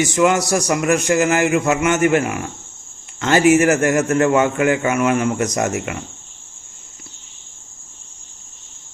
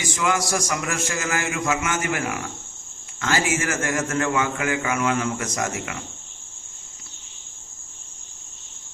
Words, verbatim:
വിശ്വാസ സംരക്ഷകനായ ഒരു ഭരണാധിപനാണ്. ആ രീതിയിൽ അദ്ദേഹത്തിൻ്റെ വാക്കുകളെ കാണുവാൻ നമുക്ക് സാധിക്കണം.